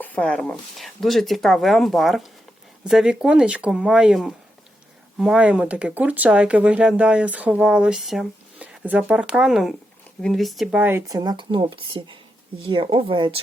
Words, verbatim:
ферми. Дуже цікавий амбар. За віконечком маємо, маємо таке курча, яке виглядає, сховалося. За парканом він відстібається на кнопці. Є овечка.